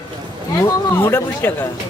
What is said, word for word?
মোটা বিশ টাকা।